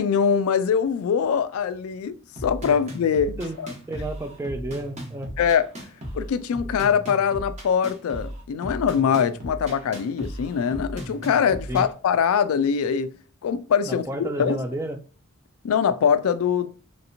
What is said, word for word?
nenhum, mas eu vou ali só pra ver. Não tem nada pra perder. É. é, porque tinha um cara parado na porta, e não é normal, é tipo uma tabacaria, assim, né? Não, tinha um cara, de Sim. fato, parado ali, aí, como parecia... Na um porta da geladeira? Não, na porta do...